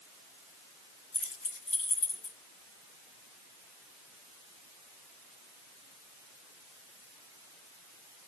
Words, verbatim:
(no speech)